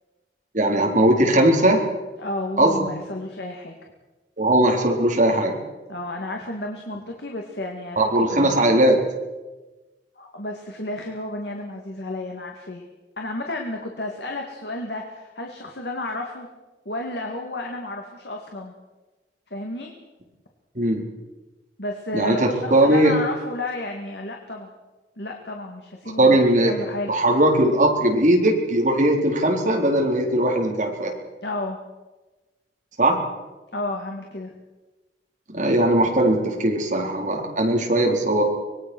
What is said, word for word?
يعني هتموتي خمسة اه وهو ما قصد، يحصلوش اي حاجة. وهو ما يحصلوش اي حاجه. اه انا عارفة ان ده مش منطقي بس يعني. طب والخمس عائلات؟ بس في الاخر هو بني ادم عزيز عليا، انا عارفاه. انا عامة انا كنت هسألك السؤال ده، هل الشخص ده انا اعرفه ولا هو انا معرفوش اصلا؟ فاهمني؟ مم. بس يعني انت لو الشخص ده انا هتختاري اعرفه لا يعني لا طبعا. لا طبعا مش هسيب تختاري ولادي يحصل له ال- حاجة. تحركي القطر بايدك يروح يقتل خمسه بدل ما يقتل واحد انت عارفاه. اه. صح؟ اه هعمل كده. آه، يعني محترم التفكير الصراحه، هو انا شويه بس هو